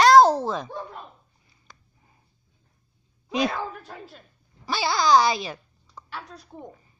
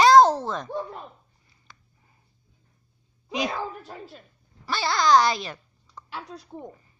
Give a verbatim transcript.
Ow! Pay all attention. My eye. After school.